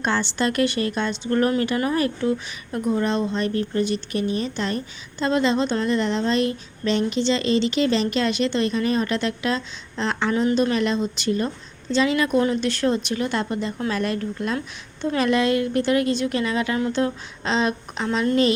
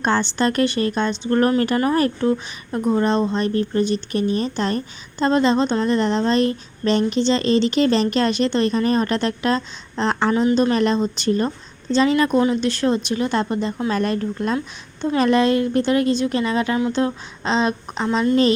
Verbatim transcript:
কাজ থাকে সেই কাজগুলো মেটানো হয়, একটু ঘোরাও হয় বিপ্রজিৎকে নিয়ে। তাই তারপর দেখো তোমাদের দাদাভাই ব্যাংকে যা এদিকেই ব্যাংকে আসে, তো এখানে হঠাৎ একটা আনন্দ মেলা হচ্ছিল, তো জানি না কোন উদ্দেশ্য হচ্ছিল। তারপর দেখো মেলায় ঢুকলাম, তো মেলার ভিতরে কিছু কেনাকাটার মতো আমার নেই,